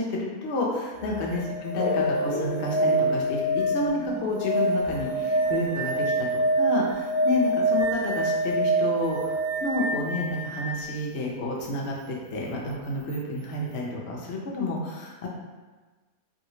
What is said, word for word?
てると、なんかね、誰かがこう参加したりとかして、いつの間にかこう自分の中にグループができたとか、ね、なんかその方が知ってる人のこうね、なんか話でこうつながってって、また他のグループに入れたりとかすることもあ